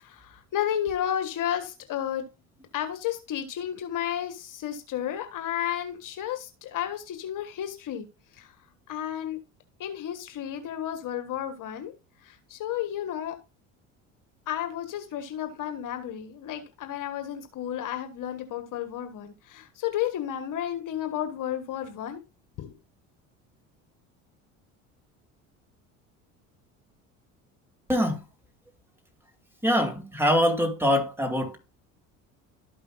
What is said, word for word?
Nothing, you know, just uh, I was just teaching to my sister, and just I was teaching her history. And in history, there was World War One. So, you know, I was just brushing up my memory. Like when I was in school, I have learned about World War One. So, do you remember anything about World War One? Yeah, yeah. Have also thought about